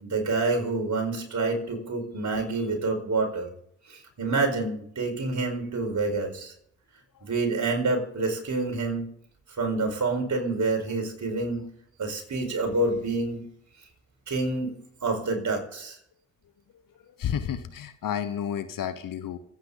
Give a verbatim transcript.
the guy who once tried to cook Maggie without water. Imagine taking him to Vegas. We'd end up rescuing him from the fountain where he is giving a speech about being king of the ducks. I know exactly who.